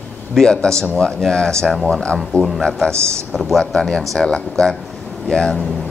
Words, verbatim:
Di atas semuanya saya mohon ampun atas perbuatan yang saya lakukan yang